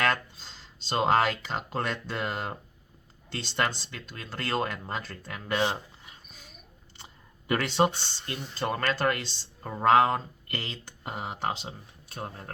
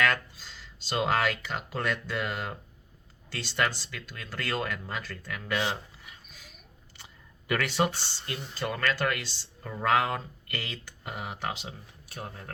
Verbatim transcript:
that. So I calculate the distance between Rio and Madrid, and the the results in kilometer is around eight thousand kilometers.